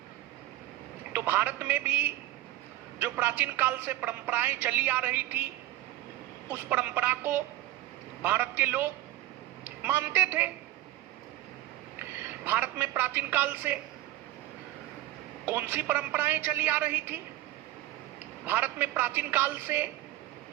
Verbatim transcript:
तो भारत में भी जो प्राचीन काल से परंपराएं चली आ रही थी, उस परंपरा को भारत के लोग मानते थे। भारत में प्राचीन काल से कौन सी परंपराएं चली आ रही थी? भारत में प्राचीन काल से